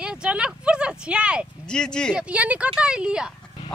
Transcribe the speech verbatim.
ये जनकपुर से छियै? जी जी। यानी कतऽ एलियै?